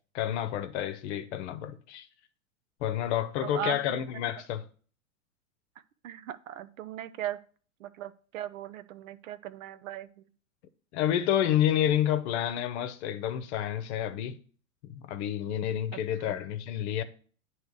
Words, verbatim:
करना पड़ता है, इसलिए करना पड़ता है, वरना डॉक्टर तो को क्या आप करना है मैथ्स का। तुमने क्या, मतलब क्या गोल है, तुमने क्या करना है लाइफ में? अभी तो इंजीनियरिंग का प्लान है, मस्त एकदम साइंस है अभी। अभी इंजीनियरिंग के लिए तो अच्छा। एडमिशन लिया।